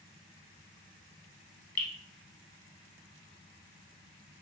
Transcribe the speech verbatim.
(no speech)